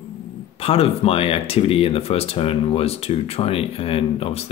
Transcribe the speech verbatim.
part of my activity in the first turn was to try and obviously